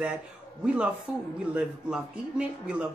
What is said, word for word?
that we love food. We live, love eating it. We love